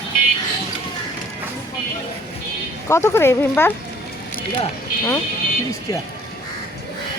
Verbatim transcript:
কত করে ভিমবার?